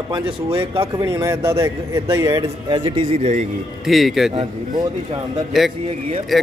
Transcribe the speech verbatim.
ਪੰਜ ਸੂਏ ਕੱਖ ਵੀ ਨਹੀਂ ਹੋਣਾ, ਇਦਾਂ ਦਾ ਇਦਾਂ ਹੀ ਐਡ ਐਜ਼ ਇਟ ਇਜ਼ ਹੀ ਰਹੇਗੀ। ਠੀਕ ਹੈ ਜੀ, ਹਾਂਜੀ ਬਹੁਤ ਹੀ ਸ਼ਾਨਦਾਰ ਜਰਸੀ ਹੈਗੀ ਆ।